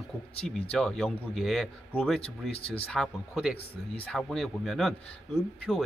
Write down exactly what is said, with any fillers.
곡집이죠. 영국의 로베르트 브리스트 사 번 코덱스, 이 사본에 보면은 음표